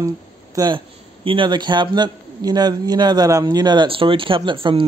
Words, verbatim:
The, you know, the cabinet, you know, you know that um, you know that storage cabinet from